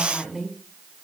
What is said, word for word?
quietly.